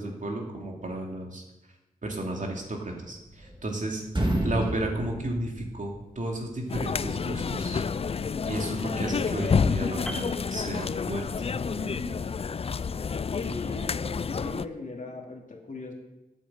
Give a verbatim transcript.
del pueblo como para las personas aristócratas. Entonces, la ópera como que unificó todas esas diferentes cosas y eso es lo que hace que hoy en día la ópera sea tan buena. Era ahorita curioso